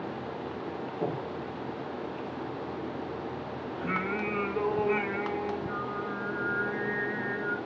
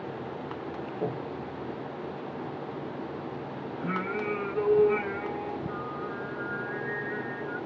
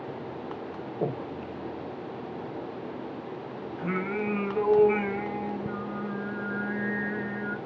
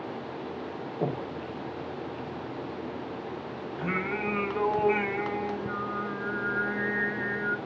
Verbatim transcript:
(no speech)